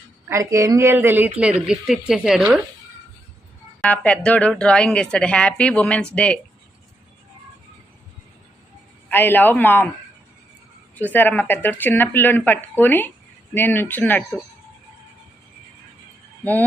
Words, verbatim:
వాడికి ఏం చేయాలో తెలియట్లేదు. గిఫ్ట్ ఇచ్చేసాడు. ఆ పెద్దోడు డ్రాయింగ్ వేస్తాడు. Happy women's day, I love ma'am. చూసారా మా పెద్దోడు చిన్నపిల్లని పట్టుకొని నేను నుంచున్నట్టు.